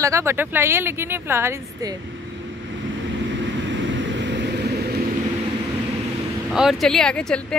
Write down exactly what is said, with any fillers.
लगा बटरफ्लाई है लेकिन ये फ्लावर्स थे। और चलिए आगे चलते हैं।